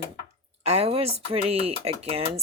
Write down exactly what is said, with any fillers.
I was pretty against